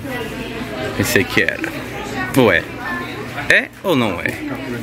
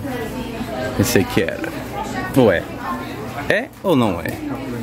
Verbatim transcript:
Esse aqui era. Ou é? É ou não é?